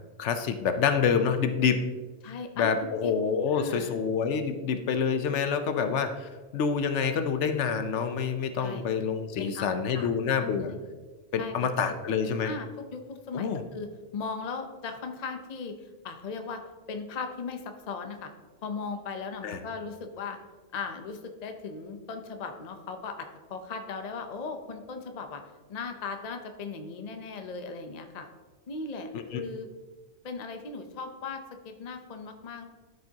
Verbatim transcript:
คลาสสิกแบบดั้งเดิมเนาะ ดิบ ใช่ ๆ แบอ้าว บ โอ้โฮ ดิบ ๆ อา สวย ๆ ดิบ ๆ ไปเลย ใช่ไหม แล้วก็แบบว่าดูยังไงก็ดูได้นานเนาะ ไม่ ไม่ใตช้อ่ ไปลงเปส็นอมตสีสันให้ะ ดูน่าเบื่อ เปใ็ชน่อคม่ะ ตะไปเลยใช่ไหม? อา ทุกยุคทุกสโอมัย ก็คื้ อมองแล้วจะค่อนข้างที่ อ่า เขาเรียกว่า เป็นภาพที่ไม่ซับซ้อนน่ะค่ะ พอมองไปแล้วน่ะ อมันก็า รู้สึกว่า อ่า รู้สึกได้ถึงต้นฉบับเนาะ เขาก็อาจจะพอคาดเดาได้ว่า โอ้ คนต้นฉบับอะหน้าตาน่าจะเป็นอย่างงี้แน่ ๆ เลย อะไรอย่างเงี้ยค่ะ นี่แหละ อือคฮืึ อเป็นอะไรที่หนูชอบวาดสเกตหน้าคนมาก ๆ